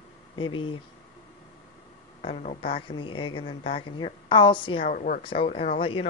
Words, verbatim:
maybe, I don't know, back in the egg and then back in here. I'll see how it works out, and I'll let you know.